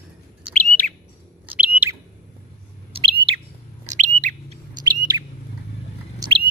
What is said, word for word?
(no speech)